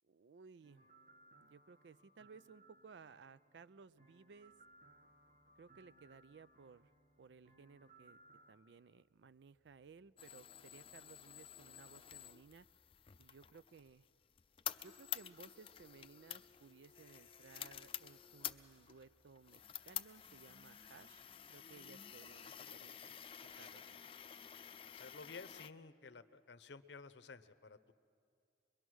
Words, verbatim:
Uy, yo creo que sí, tal vez un poco a a Carlos Vives, creo que le quedaría por por el género que que también, eh, maneja él, pero sería Carlos Vives con una voz femenina, y yo creo que yo creo que en voces femeninas pudiese entrar un un dueto mexicano, se llama Hash, creo que ellas podrían hacerlo con con Carlos Vives. Hacerlo bien sin que la canción pierda su esencia para tú.